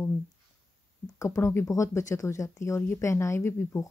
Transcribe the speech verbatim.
कपड़ों की बहुत बचत हो जाती है और ये पहनाई भी भी बहुत